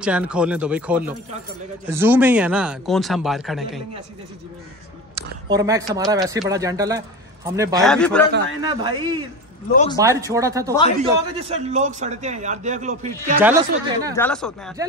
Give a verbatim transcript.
चैन खोलने दो भाई, खोल लो। जू में ही है ना, कौन सा हम बाहर खड़े कहीं। और मैक्स हमारा वैसे ही बड़ा जेंटल है, हमने बाहर भी छोड़ा था भाई, लोग बाहर छोड़ा था तो लोग जिससे लोग सड़ते हैं यार, देख लो फिर क्या जेलस होते हैं ना, जेलस होते हैं।